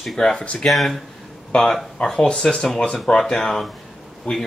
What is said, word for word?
graphics again, but our whole system wasn't brought down. We